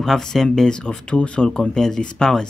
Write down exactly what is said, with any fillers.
have same base of two, so we'll compare these powers.